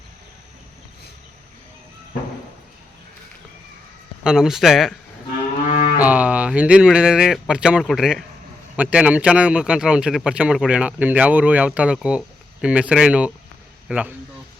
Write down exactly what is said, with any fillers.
ನಮಸ್ತೆ. ಹಿಂದಿನ ವಿಡಿಯೋದಲ್ಲಿ ಪರಿಚಯ ಮಾಡಿಕೊಡ್ರಿ, ಮತ್ತು ನಮ್ಮ ಚಾನಲ್ ಮುಖಾಂತರ ಒಂದು ಸತಿ ಪರಿಚಯ ಮಾಡಿಕೊಡಿ ಅಣ್ಣ. ನಿಮ್ದು ಯಾವ ಊರು, ಯಾವ ತಾಲೂಕು, ನಿಮ್ಮ ಹೆಸರೇನು ಎಲ್ಲ?